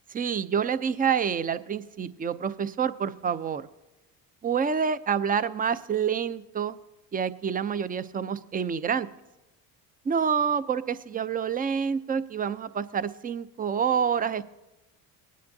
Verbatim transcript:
Sí, yo le dije a él al principio: "Profesor, por favor, ¿puede hablar más lento? Que aquí la mayoría somos emigrantes". "No, porque si yo hablo lento, aquí vamos a pasar cinco horas".